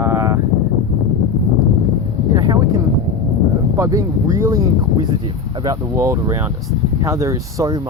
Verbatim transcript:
uh, you know, how we can, by being really inquisitive about the world around us, how there is so